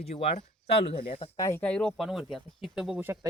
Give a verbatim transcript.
जी वाढ चालू झाली. आता काही काही रोपांवरती आता इथं बघू शकता